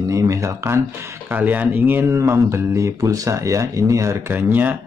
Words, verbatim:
Ini misalkan kalian ingin membeli pulsa ya, ini harganya